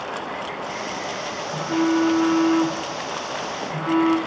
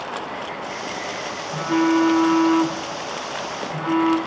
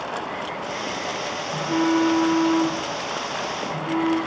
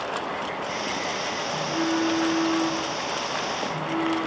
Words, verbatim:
(no speech)